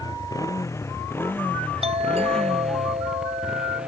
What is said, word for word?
(no speech)